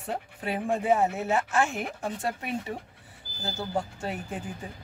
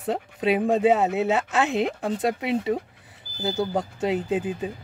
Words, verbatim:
Frame मध्ये आलेला आहे आमचा पिंटू. आता तो बघतोय इथे तिथे.